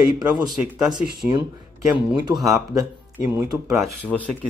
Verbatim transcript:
aí para você que está assistindo, que é muito rápida e muito prática. Se você quiser